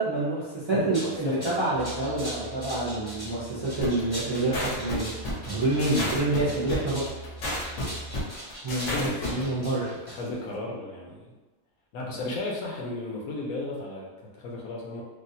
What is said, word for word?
من المؤسسات اللي تابعه للدوله او تابعه للمؤسسات اللي هي بالمين بالناس اللي احنا من بره اتخاذ القرار يعني. لا بس انا شايف صح ان المفروض يبقى يضغط على اتخاذ القرار.